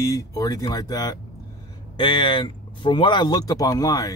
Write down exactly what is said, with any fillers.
or anything like that. And from what I looked up online,